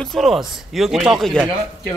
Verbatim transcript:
So'rayapsiz yoki toqiga?